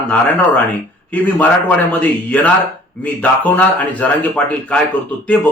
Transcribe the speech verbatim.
नारायणराव राणे हे मी मराठवाड्यामध्ये येणार, मी दाखवणार आणि जरांगे पाटील काय करतो ते बघ